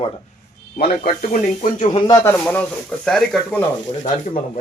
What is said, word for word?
అనమాట. మనం కట్టుకుని ఇంకొంచెం హుందాతనం మనం ఒక శారీ కట్టుకున్నాం అనుకోండి, దానికి మనం